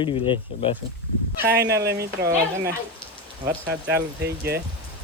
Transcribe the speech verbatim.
પીડ્યું રહે છે બસ. ફાઇનલી મિત્રો છે ને વરસાદ ચાલુ થઈ ગયો.